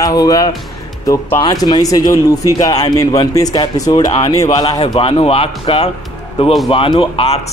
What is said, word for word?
होगा। तो पाँच मई से जो लूफी का आई मीन वन पीस का एपिसोड आने वाला है वानो आर्क का, तो वो वानो आर्क